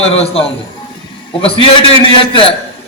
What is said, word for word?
నిర్వహిస్తూ ఉంది. ఒక సిఐటిని చేస్తే